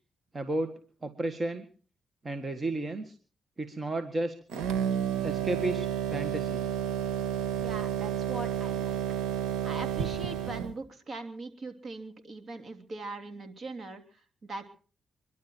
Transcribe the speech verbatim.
about oppression and resilience. It's not just escapist fantasy. Yeah, that's what I like. I appreciate when books can make you think, even if they are in a genre that